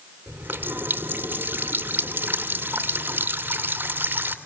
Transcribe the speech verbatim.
(no speech)